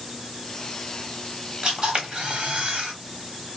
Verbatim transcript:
(no speech)